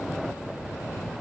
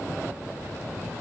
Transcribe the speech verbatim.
(no speech)